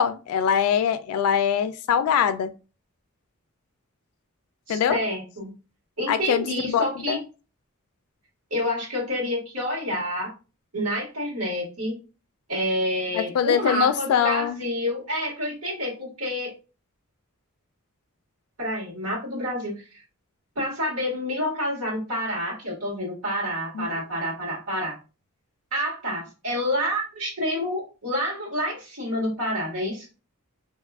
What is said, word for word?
ela é, ela é salgada, entendeu? Certo. Aqui eu disse Entendi, só bota. que eu acho que eu teria que olhar na internet Pra tu é, poder o ter mapa do noção. Brasil, é, para eu entender, porque, peraí, mapa do Brasil, para saber me localizar no Pará, que eu tô vendo Pará, Pará, Pará, Pará, Pará. Ah, tá, é lá no extremo, lá, no- lá em cima do Pará, não é isso?